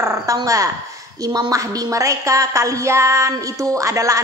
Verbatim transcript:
tahu nggak? Imam Mahdi mereka, kalian itu adalah